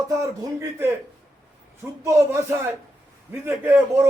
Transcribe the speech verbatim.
কথার ভঙ্গিতে শুদ্ধ ভাষায় নিজেকে বড়